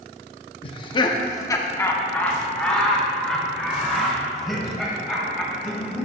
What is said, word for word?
(no speech)